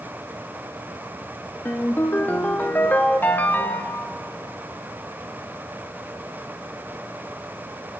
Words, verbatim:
(no speech)